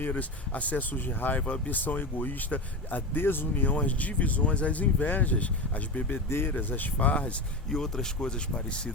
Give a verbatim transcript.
acessos de raiva, a ambição egoísta, a desunião, as divisões, as invejas, as bebedeiras, as farras e outras coisas parecidas.